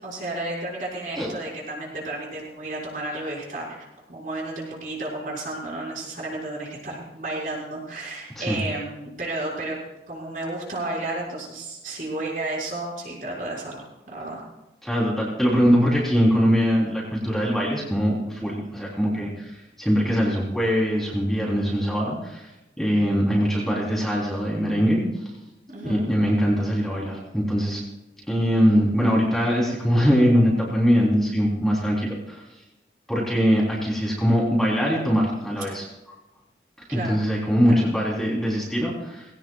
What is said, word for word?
O sea, la electrónica tiene esto de que también te permite como ir a tomar algo y estar como moviéndote un poquito, conversando, no necesariamente tenés que estar bailando. Sí. Eh, pero, pero como me gusta bailar, entonces si voy a eso, sí, trato de hacerlo, la verdad. Claro, total. Te lo pregunto porque aquí en Colombia la cultura del baile es como full. O sea, como que siempre que sales un jueves, un viernes, un sábado, eh, hay muchos bares de salsa o de merengue y, y Ujú. me encanta salir a bailar. Entonces, eh, bueno, ahorita estoy como en una etapa en mi vida donde estoy un poco más tranquilo porque aquí sí es como bailar y tomar a la vez. Entonces Claro, hay como muchos bares de, de ese estilo